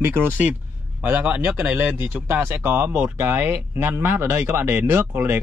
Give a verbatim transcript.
micro sim. Ngoài ra các bạn nhấc cái này lên thì chúng ta sẽ có một cái ngăn mát ở đây các bạn để nước hoặc là để